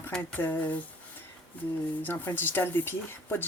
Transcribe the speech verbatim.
empreintes, euh, des empreintes digitales des pieds. Pas